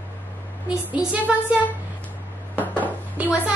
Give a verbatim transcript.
你你先放下，你晚上。